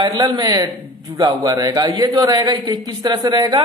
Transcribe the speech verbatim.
Parallel में जुड़ा हुआ रहेगा। ये जो रहेगा कि किस तरह से रहेगा,